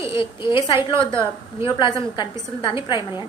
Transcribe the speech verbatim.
ఏ సైడ్లో నియోప్లాజం కనిపిస్తుంది దాన్ని ప్రైమరీ అంటారు.